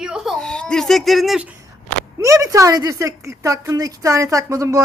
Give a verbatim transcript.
Yok. Dirseklerin ne? Niye bir tane dirseklik taktın da iki tane takmadın bu